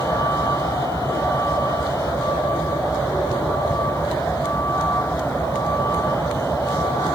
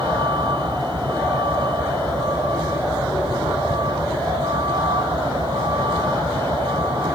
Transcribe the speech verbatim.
(no speech)